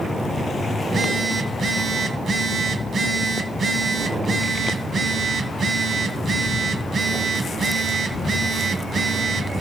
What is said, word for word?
(no speech)